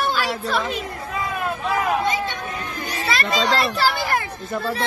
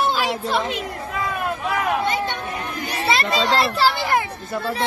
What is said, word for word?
Isa pa daw. Isa pa daw.